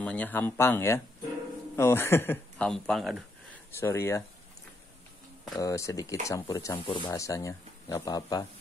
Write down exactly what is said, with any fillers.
namanya hampang ya. Oh, hampang, aduh, sorry ya, uh, sedikit campur-campur bahasanya, nggak apa-apa.